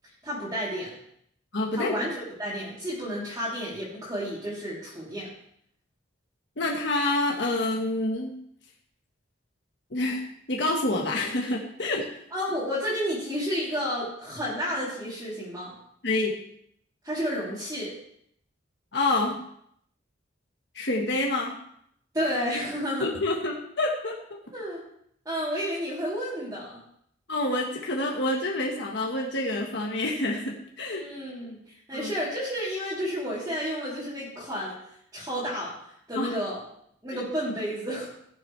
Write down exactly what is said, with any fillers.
它不带电，啊，不带电。它完全不带电，既不能插电，也不可以就是储电。那它，嗯，你告诉我吧。啊，我我再给你提示一个很大的提示，行吗？可以。它是个容器。哦，水杯吗？对。嗯，我以为你会问的。哦，我可能我真没想到问这个方面。嗯，没事，就是因为就是我现在用的就是那款超大的那个、哦、那个笨杯子。